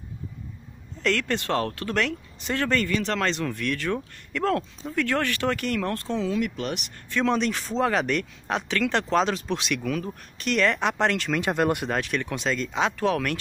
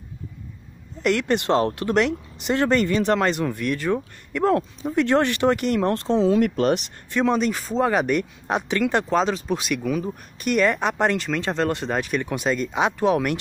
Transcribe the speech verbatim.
E aí pessoal, tudo bem? Sejam bem-vindos a mais um vídeo. E bom, no vídeo de hoje estou aqui em mãos com o Umi Plus, filmando em Full H D a trinta quadros por segundo, que é aparentemente a velocidade que ele consegue atualmente